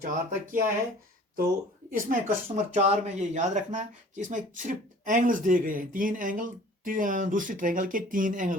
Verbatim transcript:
चार तक किया है। तो इसमें क्वेश्चन नंबर चार में ये याद रखना है कि इसमें सिर्फ एंगल्स दिए गए हैं, तीन एंगल, दूसरी ट्रायंगल के तीन एंगल